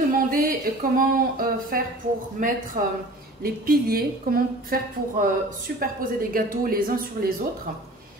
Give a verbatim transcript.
Demandez comment euh, faire pour mettre euh, les piliers, comment faire pour euh, superposer les gâteaux les uns sur les autres.